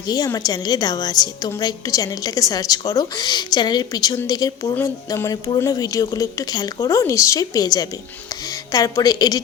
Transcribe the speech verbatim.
আগেই আমার চ্যানেলে দেওয়া আছে, তোমরা একটু চ্যানেলটাকে সার্চ করো, চ্যানেলের পিছন দিকের পুরনো মানে পুরনো ভিডিওগুলো একটু খেয়াল করো, নিশ্চয়ই পেয়ে যাবে। তারপরে এডিট